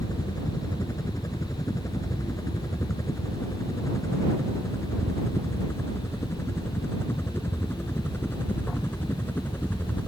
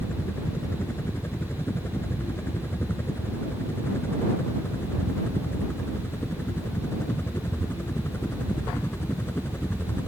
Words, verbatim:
(no speech)